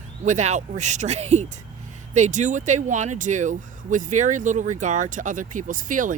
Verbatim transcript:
without restraint. They do what they want to do with very little regard to other people's feelings.